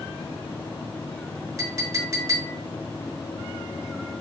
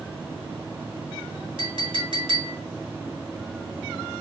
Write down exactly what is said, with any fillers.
(no speech)